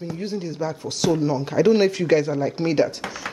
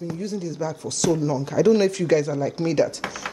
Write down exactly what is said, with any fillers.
been using this bag for so long. I don't know if you guys are like me that